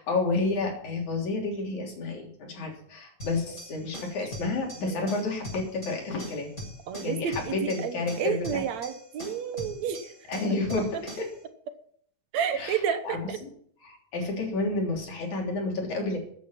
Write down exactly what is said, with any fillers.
آه، وهي هي فظيعة دي اللي هي اسمها إيه؟ أنا مش عارفة، بس مش فاكرة اسمها، بس أنا برضه حبيت طريقتها في الكلام، آه، يعني مسك حبيت إيدي قال لي: الcharacter "اسمي بتاعها. عدّيني." أيوه. إيه ده؟ لأ بُصّي، الفكرة كمان إن المسرحيات عندنا مرتبطة أوي بال